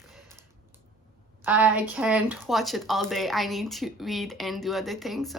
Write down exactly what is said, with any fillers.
I can't watch it all day. I need to read and do other things. So